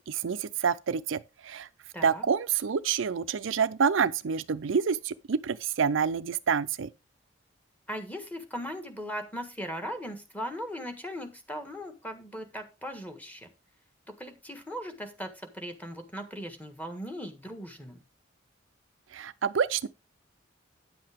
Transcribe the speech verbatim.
и снизится авторитет. В Так. таком случае лучше держать баланс между близостью и профессиональной дистанцией. А если в команде была атмосфера равенства, а новый начальник стал, ну, как бы так пожестче, то коллектив может остаться при этом вот на прежней волне и дружным. Обычно